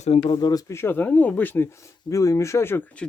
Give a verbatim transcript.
Він, правда, розпечатаний. Ну, обичний білий мішечок.